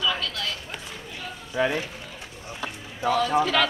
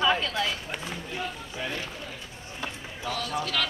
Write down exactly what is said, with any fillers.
Pocket light. Ready? Don't tell him not